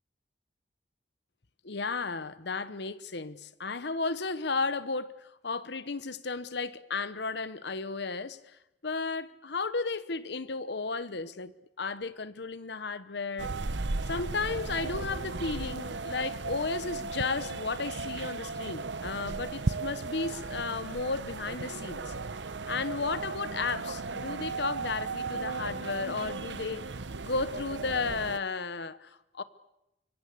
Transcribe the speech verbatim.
Yeah, that makes sense. I have also heard about operating systems like Android and iOS, but how do they fit into all this? Like, are they controlling the hardware? Sometimes I do have the feeling like O S is just what I see on the screen, uh, but it must be uh, more behind the scenes. And what about apps? Do they talk directly to the hardware or do they go through the